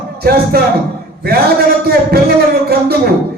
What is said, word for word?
చేస్తాను. వేదనతో పిల్లలను కందువు,